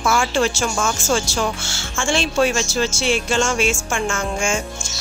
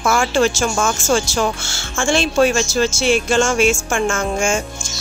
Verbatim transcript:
பாட்டு வச்சோம், பாக்ஸ் வச்சோம், அதுலேயும் போய் வச்சு வச்சு எக்கெல்லாம் வேஸ்ட் பண்ணாங்க.